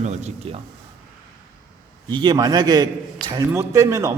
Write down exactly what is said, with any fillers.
설명을 드릴게요. 이게 만약에 잘못되면